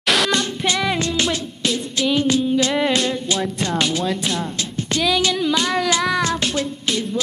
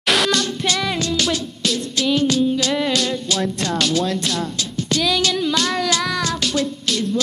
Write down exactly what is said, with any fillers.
my pen with his fingers. One time, one time. Singing my life with his words.